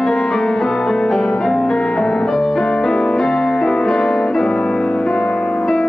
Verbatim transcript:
(no speech)